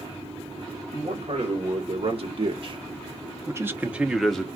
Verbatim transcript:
one part of the wood that runs a ditch, which is continued as a